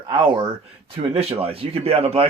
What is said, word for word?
hour to initialize. You could be on a black